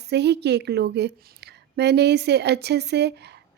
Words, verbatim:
से ही केक लोगे? मैंने इसे अच्छे से